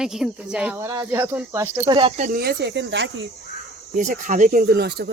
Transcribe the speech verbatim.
কিন্তু যাই ওরা যখন কষ্ট করে একটা নিয়েছে এখানে রাখি এসে খাবে কিন্তু নষ্ট করে